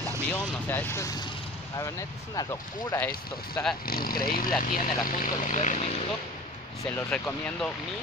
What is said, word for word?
avión, o sea, esto es, la verdad es una locura esto, está increíble aquí en el Ajusco de la Ciudad de México, se los recomiendo mil.